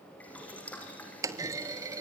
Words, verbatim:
(no speech)